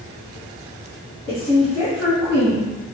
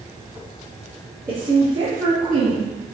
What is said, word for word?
They seemed fit for a queen.